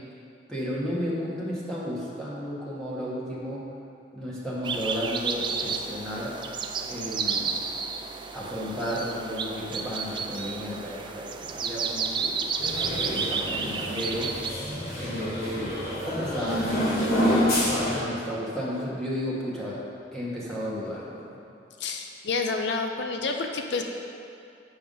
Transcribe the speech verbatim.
pero no me, gu- no me está gustando como ahora último no estamos logrando gestionar, eh, afrontar las discrepancias con la línea de la había como que pero eh, conversamos, me está gustando, entonces yo digo, pucha, he empezado a dudar. ¿Y has hablado con ella? Porque pues